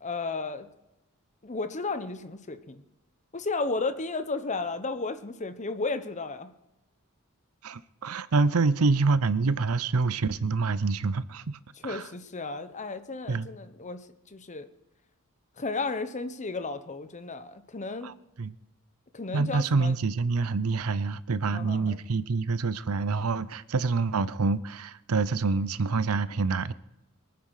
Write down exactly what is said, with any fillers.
呃，我知道你是什么水平。我想我都第一个做出来了，那我什么水平我也知道呀。然后这这一句话感觉就把他所有学生都骂进去了。确实是啊，哎，真对啊，的真的，我是就是很让人生气一个老头，真的，可能对，可能那那说明叫什么，姐姐你也很厉害呀，对吧？你你可呃，以第一个做出来，然后在这种老头的这种情况下还可以拿